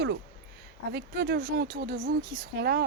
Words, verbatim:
solo, avec peu de gens autour de vous qui seront là